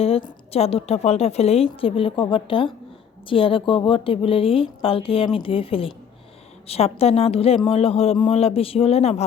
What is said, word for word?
চাদরটা পাল্টা ফেলেই টেবিলের কভারটা, চেয়ারের কভার টেবিলেরই পাল্টিয়ে আমি ধুয়ে ফেলি। সপ্তাহে না ধুলে ময়লা ময়লা বেশি হলে না